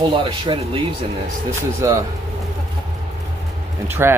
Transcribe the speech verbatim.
whole lot of shredded leaves in this. This is uh and trash.